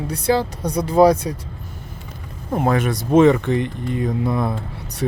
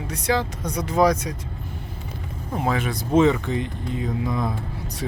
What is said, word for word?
сімдесят за двадцять, ну майже з бояркою і на